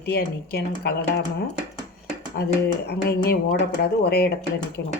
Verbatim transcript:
கட்டியாக நிற்கணும், கலடாமல். அது அங்கே இங்கேயும் ஓடக்கூடாது, ஒரே இடத்துல நிற்கணும்.